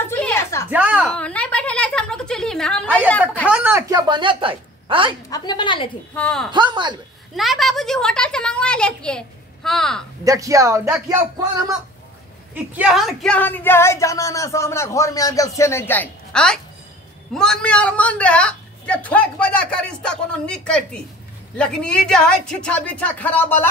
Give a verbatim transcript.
जा नहीं बैठे थे हम लोग चूल्ही में। हम नहीं खाना क्या बने थे अपने बना लेते। हाँ हाँ मालूम नहीं बाबूजी होटल से मंगवा लेती। हाँ देखियो देखियो कौन हम केहन केहन जे है जनाना सब हमरा घर में आबि गेल से नहीं जान आय मन में अरमान रहे जे ठोक बजा कर रिश्ता कोनो निक करती, लेकिन ई जे है छिछा बिछा खराब वाला